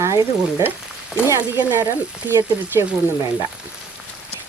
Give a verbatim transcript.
ആയതുകൊണ്ട് ഇനി അധികം നേരം തീയത്തിരിച്ചേക്കൊന്നും വേണ്ട.